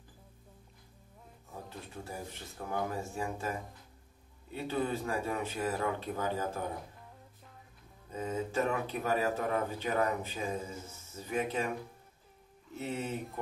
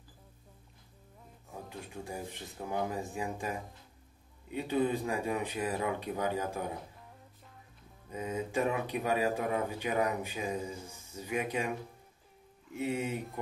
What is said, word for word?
Otóż tutaj wszystko mamy zdjęte i tu już znajdują się rolki wariatora. Te rolki wariatora wycierają się z wiekiem i